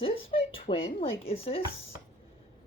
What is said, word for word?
this my twin? Like, is this...